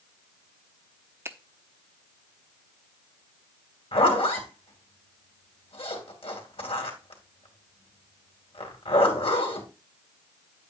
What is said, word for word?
(no speech)